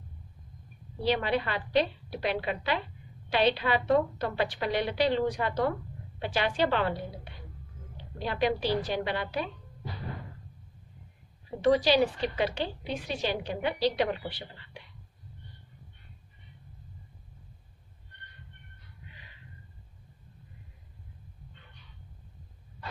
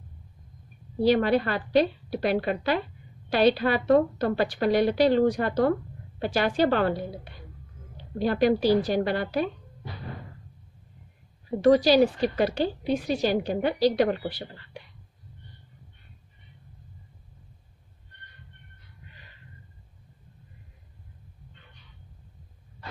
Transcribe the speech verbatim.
ये हमारे हाथ पे डिपेंड करता है। टाइट हाथ हो तो हम पचपन ले लेते हैं, लूज हाथ हो हम पचास या बावन ले लेते हैं। अब यहाँ पे हम तीन चेन बनाते हैं, फिर दो चेन स्किप करके तीसरी चेन के अंदर एक डबल क्रोशे बनाते हैं।